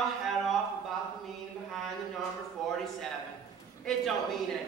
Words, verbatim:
Head off about the meaning behind the number forty-seven. It don't mean anything.